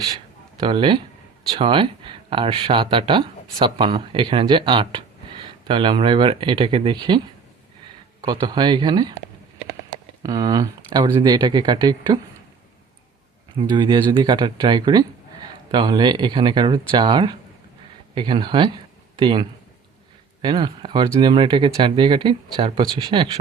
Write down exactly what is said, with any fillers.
তাহলে ছয় আর সাত আটা ছাপ্পান্ন, এখানে যে আট। তাহলে আমরা এবার এটাকে দেখি কত হয় এখানে। আবার যদি এটাকে কাটে একটু, দুই দিয়ে যদি কাটার ট্রাই করি তাহলে এখানে কারো চার, এখানে হয় তিন, তাই না? আবার যদি আমরা এটাকে চার দিয়ে কাটি, চার পঁচিশে একশো